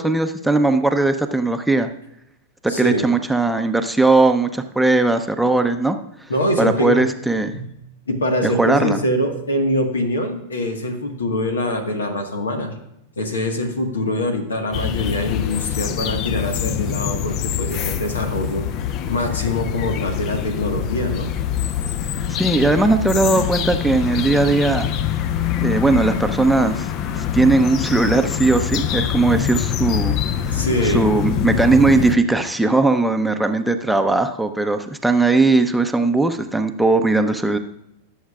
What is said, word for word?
Unidos está en la vanguardia de esta tecnología. Hasta que le echa Sí, mucha inversión, muchas pruebas, errores, ¿no? ¿no? Y Para poder serte, este, y para serte mejorarla. sincero, en mi opinión, es el futuro de la, de la raza humana. Ese es el futuro de ahorita. La mayoría de industrias van a tirar hacia ese lado porque pues es el desarrollo máximo como tal de la tecnología, ¿no? Sí, y además no te habrás dado cuenta que en el día a día, eh, bueno, las personas tienen un celular sí o sí, es como decir su, su Sí, mecanismo de identificación o de herramienta de trabajo, pero están ahí, subes a un bus, están todos mirando el celular.